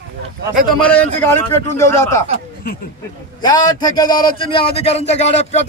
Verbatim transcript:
नाही तर मला यांची गाडी पेटून देऊ द्या. आता या ठेकेदाराची आणि अधिकाऱ्यांच्या गाड्या पेट